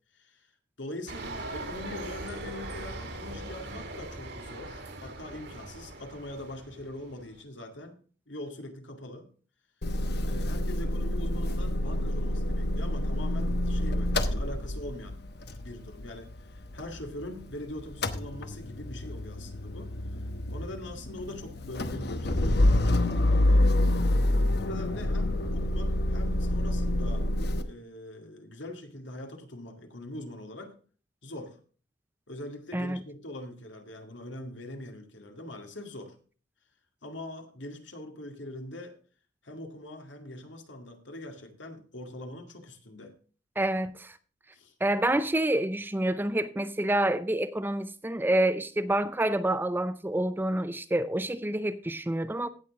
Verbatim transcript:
Dolayısıyla ekonomi üzerinden bir iş yapmak da çok zor. Hatta imkansız. Atamaya da başka şeyler olmadığı için zaten yol sürekli kapalı. Herkes ekonomi uzmanından bankacı olmasını bekliyor ama tamamen şey böyle, hiç alakası olmayan bir durum. Yani her şoförün belediye otobüsü kullanması gibi bir şey oluyor aslında bu. O nedenle aslında o da çok böyle bir O nedenle hem okumak hem sonrasında e, güzel bir şekilde hayata tutunmak ekonomi uzmanı olarak zor. Özellikle evet. gelişmekte olan ülkelerde, yani buna önem veremeyen ülkelerde maalesef zor. Ama gelişmiş Avrupa ülkelerinde hem okuma hem yaşama standartları gerçekten ortalamanın çok üstünde. Evet. Ben şey düşünüyordum hep, mesela bir ekonomistin işte bankayla bağlantılı olduğunu işte o şekilde hep düşünüyordum ama